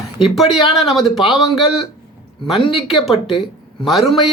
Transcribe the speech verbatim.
இப்படியான நமது பாவங்கள் மன்னிக்கப்பட்டு மறுமை